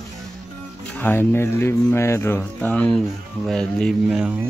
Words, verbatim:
Finally मैं Rohtang valley में हूँ।